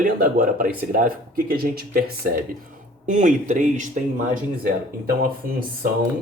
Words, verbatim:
Olhando agora para esse gráfico, o que, que a gente percebe? um e três tem imagem zero, então a função